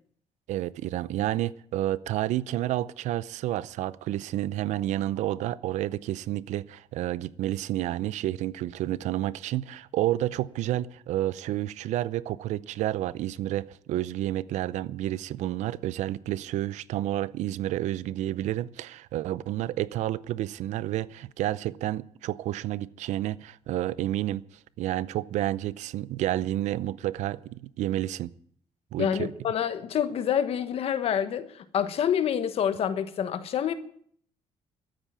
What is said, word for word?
Evet İrem. Yani e, tarihi Kemeraltı Çarşısı var. Saat Kulesi'nin hemen yanında o da. Oraya da kesinlikle e, gitmelisin yani şehrin kültürünü tanımak için. Orada çok güzel e, söğüşçüler ve kokoreççiler var. İzmir'e özgü yemeklerden birisi bunlar. Özellikle söğüş tam olarak İzmir'e özgü diyebilirim. E, bunlar et ağırlıklı besinler ve gerçekten çok hoşuna gideceğine e, eminim. Yani çok beğeneceksin. Geldiğinde mutlaka yemelisin. Bu Yani iki. bana çok güzel bilgiler verdin. Akşam yemeğini sorsam peki sana akşam yemeği